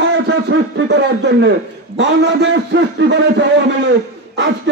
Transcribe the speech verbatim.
সৃষ্টি করার জন্য বাংলাদেশ সৃষ্টি করেছে আওয়ামী লীগ। আজকে